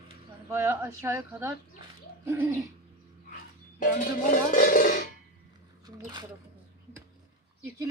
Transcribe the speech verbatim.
Yani bayağı aşağıya kadar yandım ama şimdi bu tarafa. İkili